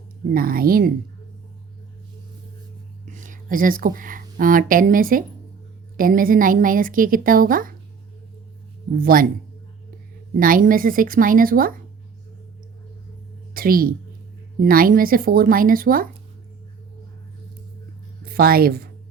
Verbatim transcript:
Nine. अच्छा इसको ten में से टेन में से नाइन माइनस किए कितना होगा? वन। नाइन में से सिक्स माइनस हुआ थ्री। नाइन में से फोर माइनस हुआ फाइव।